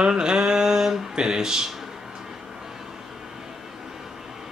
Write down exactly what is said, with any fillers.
And finish.